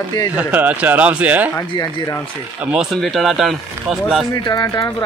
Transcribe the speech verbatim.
अच्छा आराम से है। हाँ जी हाँ जी आराम से। मौसम भी टनाटन, मौसम भी टनाटन।